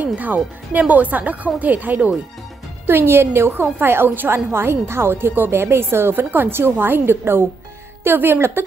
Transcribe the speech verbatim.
hình thảo nên bộ dạng đã không thể thay đổi. Tuy nhiên, nếu không phải ông cho ăn hóa hình thảo thì cô bé bây giờ vẫn còn chưa hóa hình được đâu. Tiêu Viêm lập tức